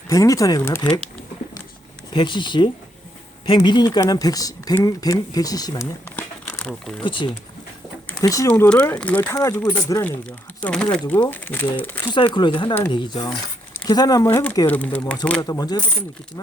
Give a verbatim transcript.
백 리터네요. 그러면 백, 백 씨씨. 백 밀리리터니까는 백, 백, 백, 백 씨씨 맞냐? 그치. 백 씨씨 정도를 이걸 타가지고 일단 넣으라는 얘기죠. 합성해가지고 이제 투 사이클로 이제 한다는 얘기죠. 계산을 한번 해볼게요, 여러분들. 뭐 저보다 더 먼저 해볼 수는 있겠지만.